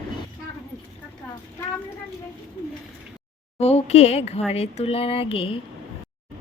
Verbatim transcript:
বউকে ঘরে তোলার আগে